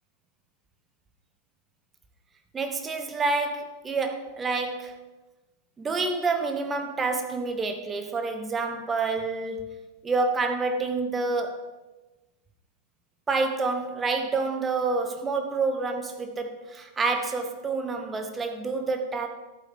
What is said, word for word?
Next is like yeah, like doing the minimum task immediately. For example, you're converting the Python, write down the small programs with the adds of two numbers, like do the task